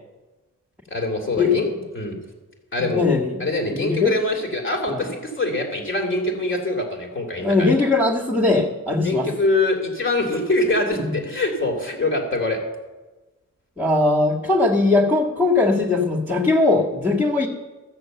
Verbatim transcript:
あ、でもそうだ、銀、うん。あ、でも、あれだよね、原曲で思いましたけど、アーファンタスティックストーリーがやっぱ一番原曲味が強かったね、今回。原曲の味するね、味します。原曲、一番原曲が味って、そう、よかった、これ。ああ、かなり、いやこ、今回のシーズンはそのジャケも、ジャケもい